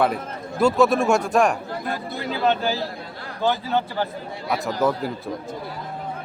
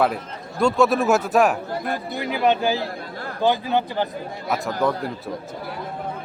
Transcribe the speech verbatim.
পারে। দুধ কতটুকু হয় চাচা? দুধ দুই নিবা যায় দশ দিন হচ্ছে বাচ্চা। আচ্ছা দশ দিন হচ্ছে বাচ্চা।